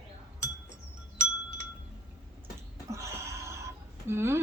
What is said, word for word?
อืม